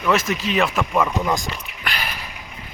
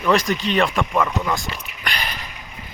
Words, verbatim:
Ось такий автопарк у нас.